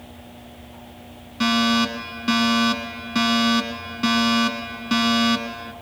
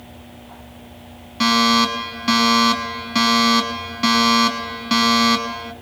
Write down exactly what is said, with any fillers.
(no speech)